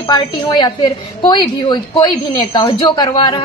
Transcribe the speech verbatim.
party हो या फिर कोई भी हो, कोई भी नेता हो, जो करवा रहा